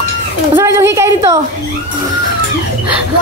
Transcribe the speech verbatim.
Masama yung hikay dito.